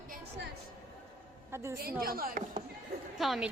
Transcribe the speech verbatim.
Gençler. Hadi ısınalım. Tamam.